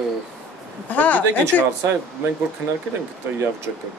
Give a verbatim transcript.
Հա, գիտեք ինչ հարց է, մենք որ քննարկել ենք տվյալ ճկը